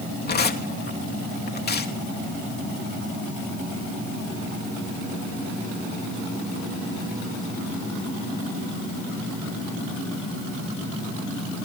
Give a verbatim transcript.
(no speech)